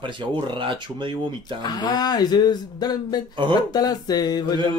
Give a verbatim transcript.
parecía borracho, medio vomitando. Ah, ese es... Uh-huh.